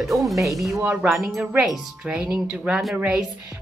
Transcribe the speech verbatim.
Or maybe you are running a race, training to run a race,